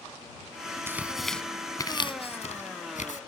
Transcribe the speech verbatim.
(no speech)